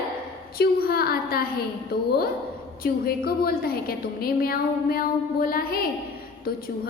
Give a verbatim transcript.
चूहा आता है तो वो चूहे को बोलता है, क्या तुमने म्याऊ म्याऊ बोला है? तो चूहा